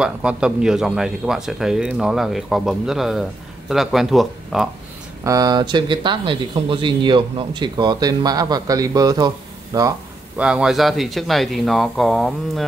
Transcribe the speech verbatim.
bạn quan tâm nhiều dòng này thì các bạn sẽ thấy nó là cái khóa bấm rất là rất là quen thuộc đó. À, trên cái tag này thì không có gì nhiều, nó cũng chỉ có tên mã và caliber thôi đó. Và ngoài ra thì chiếc này thì nó có